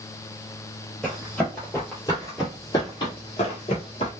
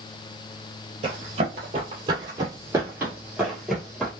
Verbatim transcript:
(no speech)